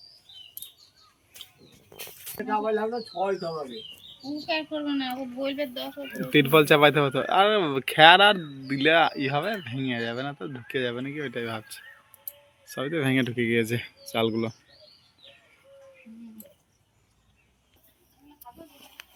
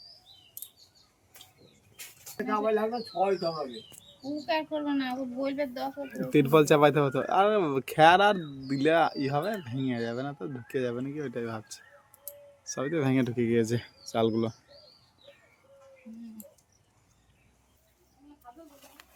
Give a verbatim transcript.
তিরপল চাপাইতে হতো আর খেয়ার আর দিলে ই হবে ভেঙে যাবে না তো ঢুকে যাবে নাকি ওইটাই ভাবছে সবই তো ভেঙে ঢুকে গিয়েছে চালগুলো